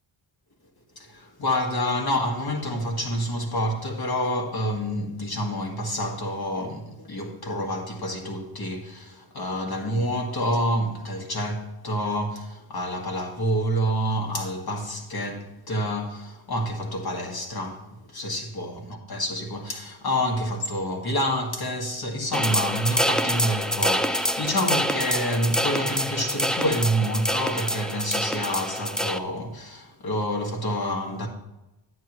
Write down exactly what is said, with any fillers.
Guarda, no, al momento non faccio nessuno sport, però ehm, diciamo in passato li ho provati quasi tutti, eh, dal nuoto, al calcetto, alla pallavolo, al basket, ho anche fatto palestra, se si può, no, penso si può. Ho anche fatto Pilates, insomma, nel frattempo, diciamo che quello che mi è piaciuto di più è il nuoto, perché penso sia stato, l'ho l'ho fatto da